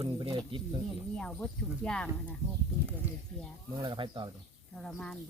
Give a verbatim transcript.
คนไปได้ติดเพิ่งเลี้ยวบดทุกอย่างนะหกปีเดือนเสียเมื่อไรก็ไปต่อเลยทรมาน